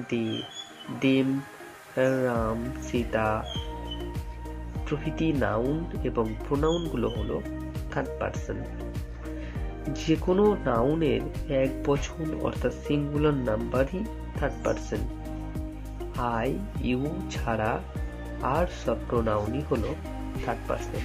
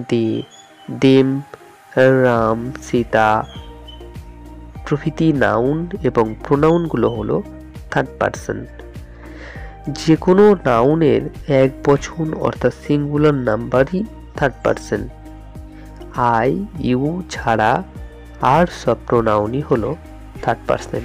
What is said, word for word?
Them, Ram, Sita প্রভৃতি noun এবং প্রোনাউনগুলো হলো থার্ড পারসন। যে কোনো নাউনের এক বচন অর্থাৎ সিঙ্গুলার নাম্বারই থার্ড পারসন। আই, ইউ ছাড়া আর সব প্রোনাউনই হলো থার্ড পারসন।